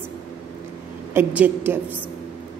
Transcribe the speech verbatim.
Adjectives.